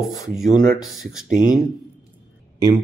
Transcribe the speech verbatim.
of Unit sixteen